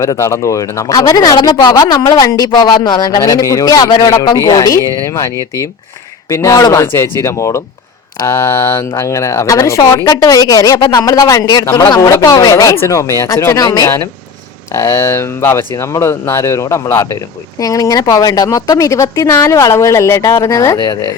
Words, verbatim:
അവര് നടന്നു പോയിട്ട് നമുക്ക് അവര് നടന്നു പോവാം, നമ്മള് വണ്ടി പോവാന്ന് പറഞ്ഞിട്ട് മീനുകുട്ടി അവരോടൊപ്പം കൂടി അനിയനും അനിയത്തിയും പിന്നെ ചേച്ചിയുടെ മോളും അങ്ങനെ അവര് ഷോർട്ട് കട്ട് വഴി കയറി. അപ്പൊ നമ്മളിതാ വണ്ടി എടുത്തോണ്ട് നമ്മള് പോവേ അച്ഛനും അമ്മയും അച്ഛനും അമ്മയും ഞാനും ബാബച്ചി നമ്മള് നാലുപേരും കൂടെ നമ്മൾ ആട്ടുപേരും പോയി. ഞങ്ങൾ ഇങ്ങനെ പോവേണ്ട മൊത്തം ഇരുപത്തിനാല് വളവുകളല്ലേ ഏട്ടാ പറഞ്ഞത്? അതെ അതെ.